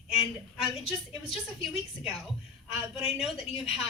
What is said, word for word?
And um, it just it was just a few weeks ago, uh, but I know that you've had